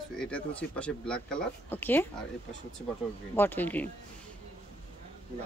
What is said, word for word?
এটাতে হচ্ছে পাশে ব্ল্যাক কালার, ওকে, আর এই পাশে হচ্ছে বটল গ্রিন। Bottle green